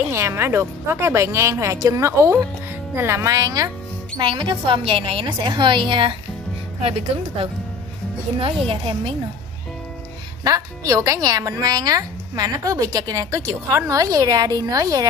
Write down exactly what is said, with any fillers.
cái nhà mà nó được có cái bề ngang thôi à, chân nó uốn nên là mang á, mang mấy cái phơm dày này nó sẽ hơi hơi bị cứng từ từ. Chỉ nói dây ra thêm miếng nữa. Đó, ví dụ cái nhà mình mang á mà nó cứ bị chật này nè, cứ chịu khó nới dây ra đi, nới dây ra